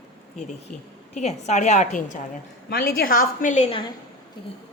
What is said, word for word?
ये देखिए, ठीक है, साढ़े आठ इंच आ गया। मान लीजिए हाफ में लेना है, ठीक है।